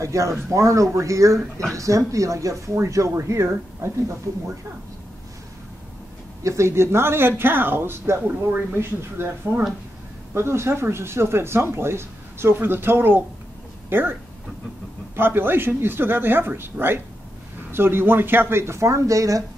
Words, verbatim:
I got a barn over here and it's empty and I got forage over here, I think I'll put more cows. If they did not add cows, that would lower emissions for that farm, but those heifers are still fed someplace, so for the total air population, you still got the heifers, right? So do you want to calculate the farm data